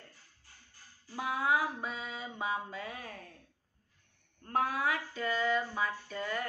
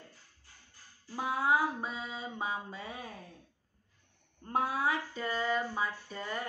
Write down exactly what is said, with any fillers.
மாம மாம மாட்ட மாட்ட